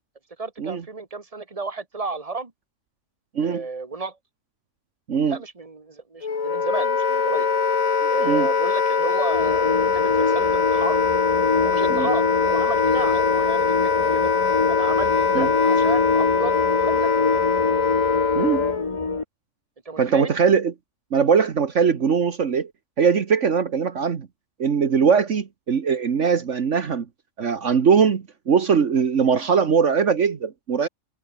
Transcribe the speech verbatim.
افتكرت كان مم. في من كام سنه كده واحد طلع على الهرم مم. آه ونط. لا مم. مش من ز- مش من زمان، مش من قريب. آه مم. بقول لك ان هو كانت رساله انتحار، ومش انتحار، هو عمل قناعه ان هو يعني بيتكلم كده انا عملت ده مم. عشان افضل مخلد في المكان. مم. انت فانت متخيل؟ متخيل، ما انا بقول لك انت متخيل الجنون وصل لايه؟ هي دي الفكره اللي انا بكلمك عنها، ان دلوقتي ال- الناس بانها آه، عندهم وصل لمرحله مرعبه جدا، مرعبه